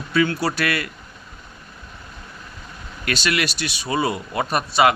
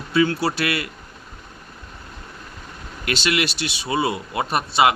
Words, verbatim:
supreme কোর্টে S L S T ষোলো অর্থাৎ